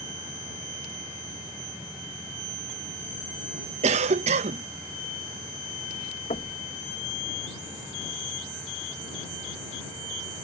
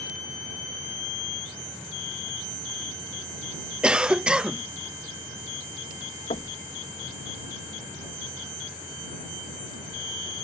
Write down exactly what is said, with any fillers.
(no speech)